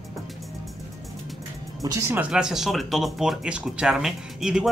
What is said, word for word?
Muchísimas gracias sobre todo por escucharme y de igual